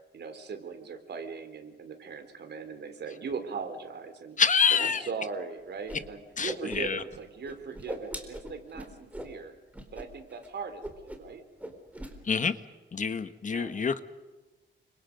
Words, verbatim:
you know, siblings are fighting and, and the parents come in and they say, you apologize and I'm sorry, right? And then you're forgiven. Yeah. It's like, you're forgiven. And it's like not sincere. But I think that's hard as a kid, right? Mm-hmm. You you you're